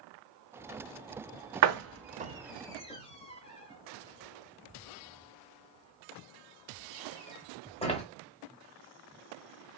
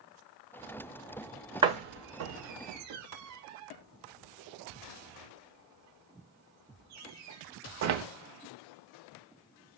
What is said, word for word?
(no speech)